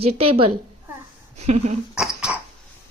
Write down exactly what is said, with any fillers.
vegetable